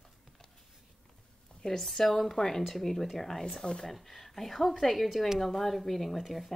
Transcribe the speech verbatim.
It is so important to read with your eyes open. I hope that you're doing a lot of reading with your family.